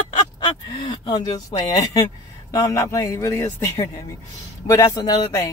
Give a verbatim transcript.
I'm just playing. No, I'm not playing. He really is staring at me. But that's another thing.